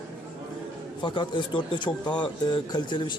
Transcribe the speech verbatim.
Fakat S dörtte çok daha e, kaliteli bir